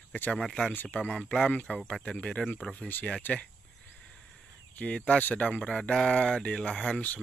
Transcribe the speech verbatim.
Kecamatan Sipamamplam, Kabupaten Biren, Provinsi Aceh. Kita sedang berada di lahan